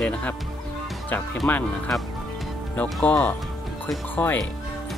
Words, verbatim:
เลยนะครับจากเพมันนะครับแล้วก็ค่อยๆ